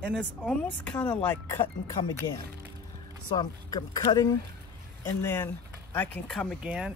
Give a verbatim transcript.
and it's almost kind of like cut and come again. So I'm, I'm cutting, and then I can come again